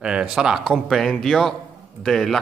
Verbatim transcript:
eh, sarà compendio della